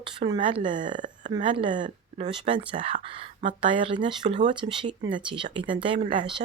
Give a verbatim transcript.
في مع مع العشبان تاعها، ما طايريناش في الهواء تمشي النتيجة. إذا دائما الأعشاب